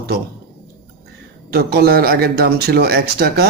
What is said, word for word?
তো কলার আগের দাম ছিল একশো টাকা,